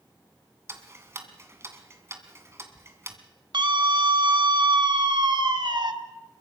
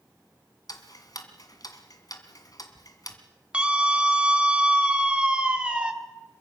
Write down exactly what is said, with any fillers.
(no speech)